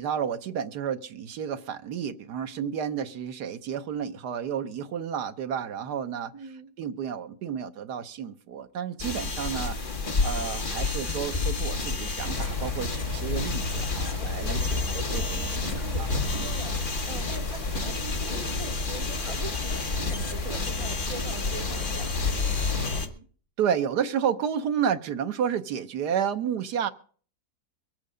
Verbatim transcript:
到了，我基本就是举一些个反例，比方说身边的谁谁谁结婚了以后又离婚了，对吧？然后呢，嗯。并不要我们并没有得到幸福，但是基本上呢，呃，还是说说出我自己的想法，包括举一些个例子啊，来来解决这种情况。对，有的时候沟通呢，只能说是解决目下